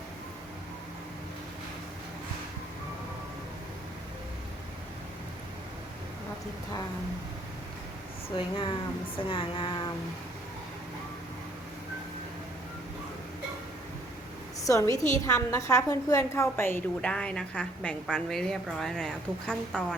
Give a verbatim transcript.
พระอาทิตย์ทานสวยงามสง่างามส่วนวิธีทำนะคะเพื่อนๆเข้าไปดูได้นะคะแบ่งปันไว้เรียบร้อยแล้วทุกขั้นตอน